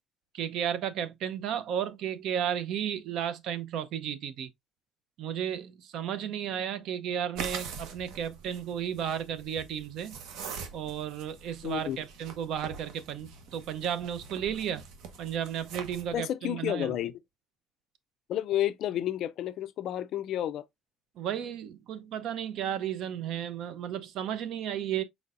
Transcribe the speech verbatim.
KKR का captain था और केकेआर ही लास्ट टाइम ट्रॉफी जीती थी। मुझे समझ नहीं आया, केकेआर ने अपने कैप्टन को ही बाहर कर दिया टीम से, और इस बार कैप्टन को बाहर करके पं, तो पंजाब ने उसको ले लिया। पंजाब ने अपनी टीम का कैप्टन बनाया भाई। मतलब वो इतना विनिंग कैप्टन है, फिर उसको बाहर क्यों किया होगा? वही कुछ पता नहीं क्या रीजन है, मतलब समझ नहीं आई ये